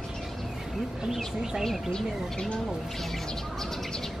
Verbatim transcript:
咦，咁個死仔又幾叻喎，咁樣路上嚟。